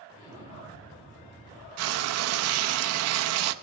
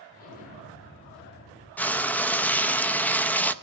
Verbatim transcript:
(no speech)